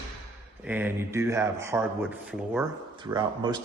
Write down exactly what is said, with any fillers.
And you do have hardwood floor throughout most